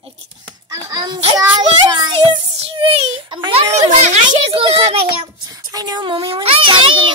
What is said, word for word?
I'm, I'm sorry, guys. I'm sorry, but I just go cut my hair. I know, Mommy. I want to